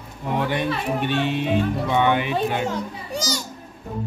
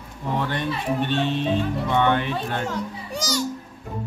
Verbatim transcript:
orange, green, white, red.